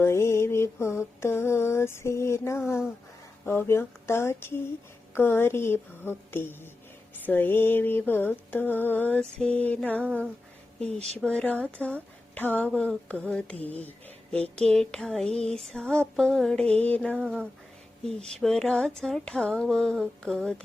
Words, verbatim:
विभक्त सेना अव्यक्ताची करी भक्ती, स्वये विभक्त सेना ईश्वराचा ठाव कधी, एके ठाई सापडेना ईश्वराचा ठाव कधी.